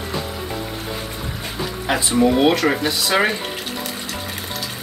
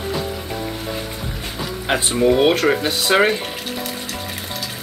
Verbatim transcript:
Add some more water if necessary.